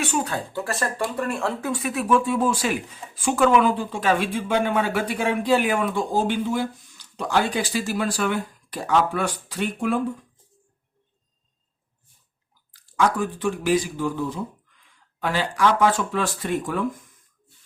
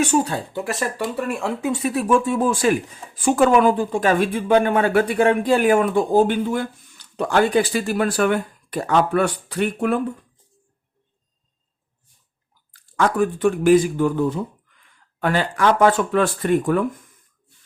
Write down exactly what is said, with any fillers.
શું થાય તો કે સાહેબ તંત્રની અંતિમ સ્થિતિ ગોતવી બહુ સહેલી. શું કરવાનું હતું તો કે આ વિદ્યુત ભારને મારે ગતિ કરાવીને ક્યાં લઈ આવવાનું તો ઓ બિંદુએ. તો આવી કંઈક સ્થિતિ બનશે હવે કે આ પ્લસ થ્રી કુલમ્બ. આકૃતિ થોડીક બેઝિક દોર દઉં છું અને આ પાછો પ્લસ થ્રી કુલમ્બ